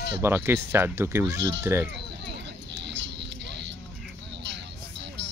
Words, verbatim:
دابا راه كيستعدوا كيوجدوا الدراري.